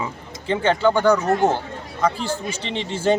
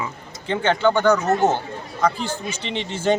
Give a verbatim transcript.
કેમ કે આટલા બધા રોગો આખી સૃષ્ટિની ડિઝાઇન